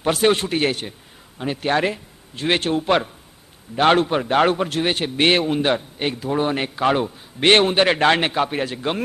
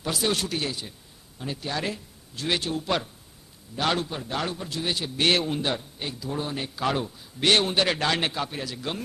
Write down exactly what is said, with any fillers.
પરસેવો છૂટી જાય છે. અને ત્યારે જુએ છે ઉપર ડાળ ઉપર ડાળ ઉપર જુએ છે બે ઉંદર, એક ધોળો અને એક કાળો. બે ઉંદરે ડાળને કાપી રહ્યા છે. ગમે